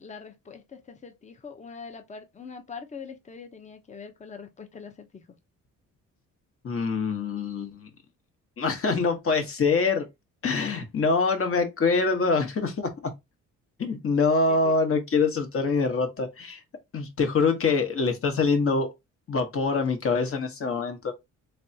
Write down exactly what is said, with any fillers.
la respuesta a este acertijo, una, de la par una parte de la historia tenía que ver con la respuesta al acertijo. Mm, no puede ser. No, no me acuerdo. Sí, No, sí. no quiero aceptar mi derrota. Te juro que le está saliendo vapor a mi cabeza en este momento.